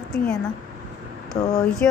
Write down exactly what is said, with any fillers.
है ना। तो ये